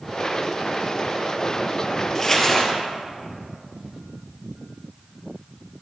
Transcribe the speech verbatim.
(no speech)